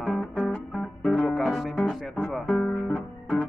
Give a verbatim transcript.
colocar cem por cento sua